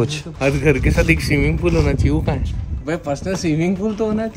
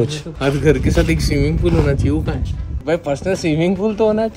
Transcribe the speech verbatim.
कुछ हर घर के साथ एक स्विमिंग पूल होना चाहिए। वो कहाँ है भाई? पर्सनल स्विमिंग पूल तो होना चाहिए।